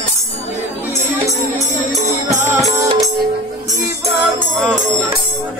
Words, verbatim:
Viva, viva,